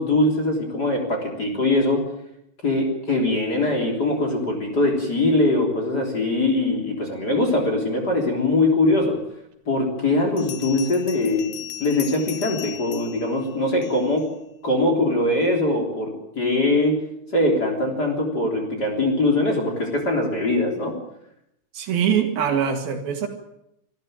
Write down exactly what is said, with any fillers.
dulces así como de paquetico y eso, que, que vienen ahí como con su polvito de chile o cosas así, y, y pues a mí me gusta, pero sí me parece muy curioso. ¿Por qué a los dulces le- les echan picante? Co- digamos, no sé cómo, cómo ocurrió eso, por qué se decantan tanto por el picante incluso en eso, porque es que están las bebidas, ¿no? Sí, a la cerveza